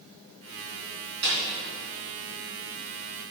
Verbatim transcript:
(no speech)